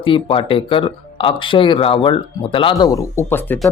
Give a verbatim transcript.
ಪಾಟೇಕರ್, ಅಕ್ಷಯ್ ರಾವಳ್ ಮೊದಲಾದವರು ಉಪಸ್ಥಿತರು